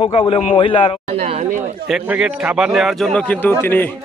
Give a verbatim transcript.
নৌকা বলে মহিলার এক প্যাকেট খাবার নেওয়ার জন্য কিন্তু তিনি